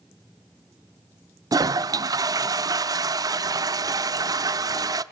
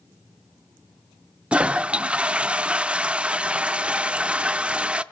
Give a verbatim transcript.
(no speech)